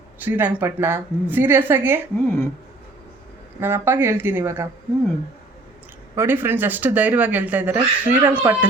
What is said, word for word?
Srirangapatna serious ಆಗಿ ನನ್ನ ಅಪ್ಪಗೆ ಹೇಳ್ತೀನಿ ಇವಾಗ. ನೋಡಿ ಫ್ರೆಂಡ್ಸ್, ಅಷ್ಟು ಧೈರ್ಯವಾಗಿ ಹೇಳ್ತಾ ಇದ್ದಾರೆ. ಶ್ರೀರಂಗಪಟ್ಟಣ